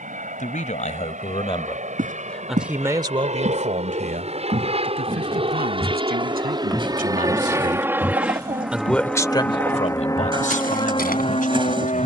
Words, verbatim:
The reader, I hope, will remember, and he may as well be informed here, that the fifty pounds was duly taken to Jim Mountford, and were extracted from him by the scribe without much difficulty.